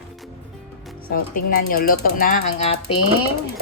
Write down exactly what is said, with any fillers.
So, tingnan nyo, luto na ang ating